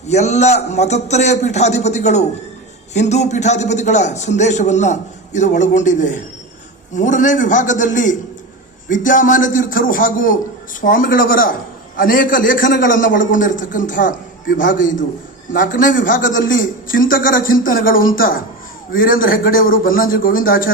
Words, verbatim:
ಎಲ್ಲ ಮತತ್ರಯ ಪೀಠಾಧಿಪತಿಗಳು, ಹಿಂದೂ ಪೀಠಾಧಿಪತಿಗಳ ಸಂದೇಶವನ್ನು ಇದು ಒಳಗೊಂಡಿದೆ. ಮೂರನೇ ವಿಭಾಗದಲ್ಲಿ ವಿದ್ಯಾಮಾನ್ಯ ತೀರ್ಥರು ಹಾಗೂ ಸ್ವಾಮಿಗಳವರ ಅನೇಕ ಲೇಖನಗಳನ್ನು ಒಳಗೊಂಡಿರತಕ್ಕಂಥ ವಿಭಾಗ ಇದು. ನಾಲ್ಕನೇ ವಿಭಾಗದಲ್ಲಿ ಚಿಂತಕರ ಚಿಂತನೆಗಳು ಅಂತ ವೀರೇಂದ್ರ ಹೆಗ್ಗಡೆಯವರು, ಬನ್ನಂಜೆ ಗೋವಿಂದಾಚಾರ್ಯ